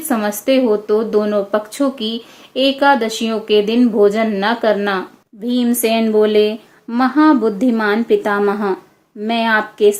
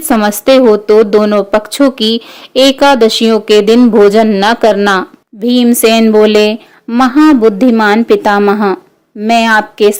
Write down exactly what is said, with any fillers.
समझते हो तो दोनों पक्षों की एकादशियों के दिन भोजन न करना। भीमसेन बोले, महाबुद्धिमान पितामह, मैं आपके